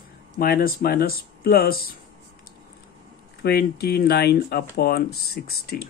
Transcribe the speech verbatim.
minus minus plus twenty-nine upon sixty.